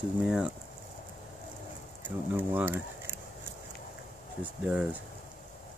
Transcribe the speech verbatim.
me out. Don't know why. Just does.